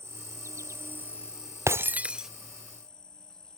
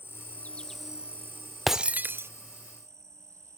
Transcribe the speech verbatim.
(no speech)